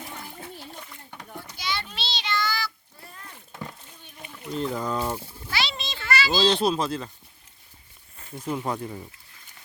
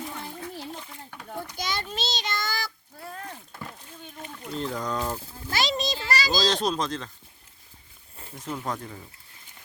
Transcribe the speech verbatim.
แกมีดอกมีดอกไม่มีมันโอ้ยจะสูนพอจีละจะสูนพอจีละ